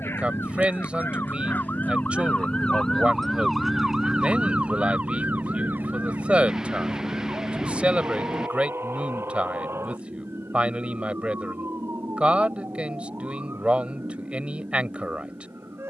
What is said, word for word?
become friends unto me, and children of one hope. Then will I be with you for the third time, to celebrate the great noontide with you. Finally, my brethren, guard against doing wrong to any anchorite.